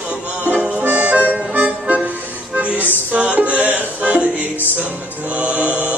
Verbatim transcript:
משפתך יקסמת